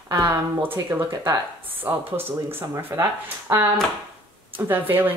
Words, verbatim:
Um, we'll take a look at that. I'll post a link somewhere for that. Um, the veiling